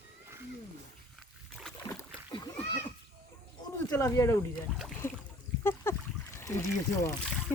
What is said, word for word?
তেলাপিয়াটা উঠে যায়